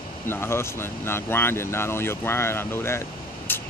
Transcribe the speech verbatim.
not hustling, not grinding, not on your grind. I know that.